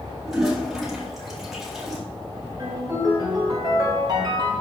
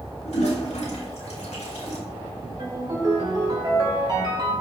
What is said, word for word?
(no speech)